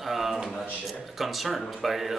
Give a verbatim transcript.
um, concerned by